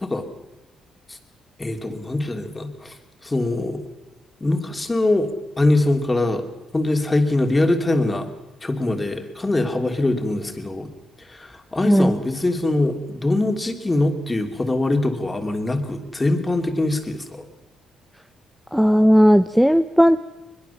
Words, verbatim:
なんか、えーと、なんて言ったらいいのかな。その、昔のアニソンから、本当に最近のリアルタイムな曲まで、かなり幅広いと思うんですけど、愛さんははい。別にその、どの時期のっていうこだわりとかはあまりなく、全般的に好きですか？あーまあ、全般